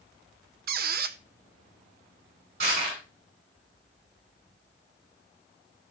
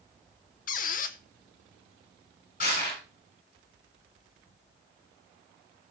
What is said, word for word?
(no speech)